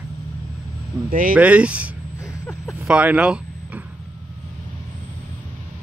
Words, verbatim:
Base. Base. Final.